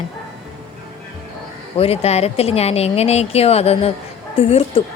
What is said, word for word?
ഒരു തരത്തിൽ ഞാൻ എങ്ങനെയൊക്കെയോ അതൊന്ന് തീർത്തു.